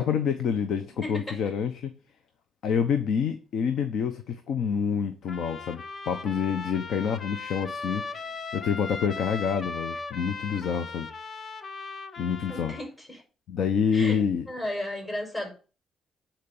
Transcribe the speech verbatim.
Para beber aquilo ali, daí a gente comprou um refrigerante. Aí eu bebi, ele bebeu, só que ele ficou muito mal, sabe? Papo de, de ele cair na, no chão assim. Eu tenho que botar com ele carregado, velho. Tipo, muito bizarro, sabe? Muito bizarro. Entendi. Daí. Ai, ai, engraçado.